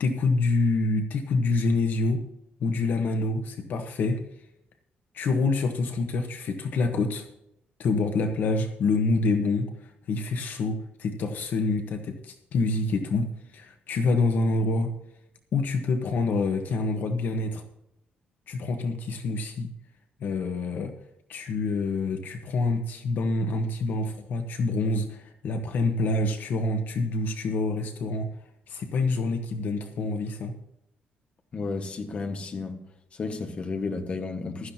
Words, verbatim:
T'écoutes du, t'écoutes du Genesio ou du Lamano, c'est parfait. Tu roules sur ton scooter, tu fais toute la côte. T'es au bord de la plage, le mood est bon, il fait chaud, t'es torse nu, t'as tes petites musiques et tout. Tu vas dans un endroit où tu peux prendre, euh, qui est un endroit de bien-être. Tu prends ton petit smoothie, euh, tu, euh, tu prends un petit bain, un petit bain froid, tu bronzes. L'après-midi plage, tu rentres, tu te douches, tu vas au restaurant. C'est pas une journée qui te donne trop envie, ça. Ouais, si, quand même, si, hein. C'est vrai que ça fait rêver la Thaïlande. En plus,